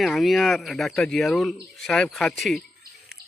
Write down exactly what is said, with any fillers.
আমি আর ডাক্তার জিয়ারুল সাহেব খাচ্ছি